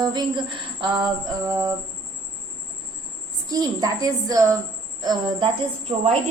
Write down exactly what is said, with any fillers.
serving uh, uh, scheme that is uh, uh, that is provided